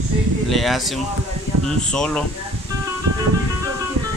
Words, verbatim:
le hace un, un solo